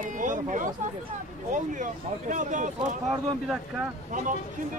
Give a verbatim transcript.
Olmuyor. Olmuyor. Biraz daha sağ. Pardon bir dakika. Tamam. Şimdi